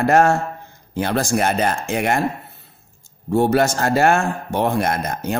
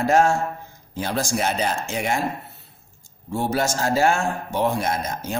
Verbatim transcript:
ada, lima belas nggak ada, ya kan? dua belas ada, bawah nggak ada. lima